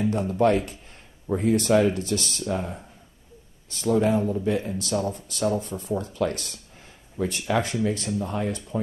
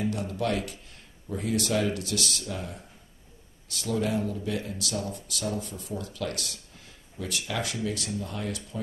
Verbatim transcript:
on the bike, where he decided to just uh, slow down a little bit and settle settle for fourth place, which actually makes him the highest point